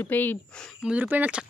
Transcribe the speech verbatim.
रुपये रुपये ना